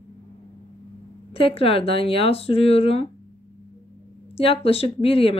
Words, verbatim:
Tekrardan yağ sürüyorum. Yaklaşık bir yemek